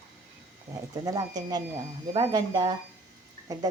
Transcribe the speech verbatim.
Kaya ito na lang, tingnan nyo. Di ba ganda?